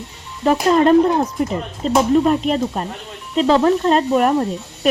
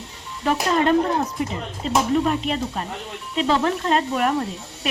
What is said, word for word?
doctor हडमकर hospital ते बबलू भाटिया दुकान ते बबन खरात बोळामध्ये